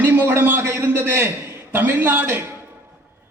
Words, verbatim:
அணிமுகமாக இருந்தது தமிழ்நாடு.